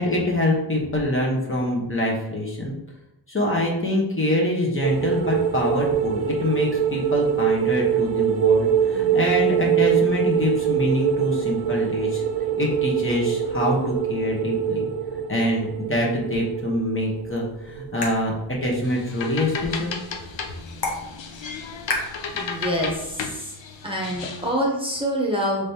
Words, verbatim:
It helps people learn from life lessons. So I think care is gentle but powerful. It makes people kinder to the world, and attachment gives meaning to simple days. It teaches how to care deeply, and that depth make uh, uh, attachment truly special. Yes, and also love